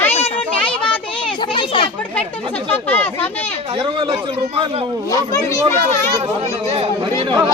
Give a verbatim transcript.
ఇరవై లక్షల రూపాయలు